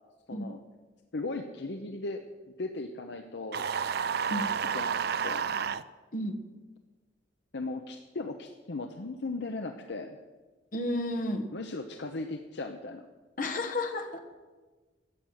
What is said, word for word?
その、すごいギリギリで出ていかないといけなくて、うん、でも切っても切っても全然出れなくて、うん、むしろ近づいていっちゃうみたいな。